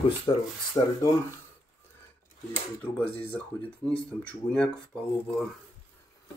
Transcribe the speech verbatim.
Такой старый, старый дом. Здесь вот труба здесь заходит вниз, там чугуняк в полу было.